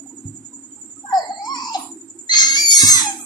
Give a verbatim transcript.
(no speech)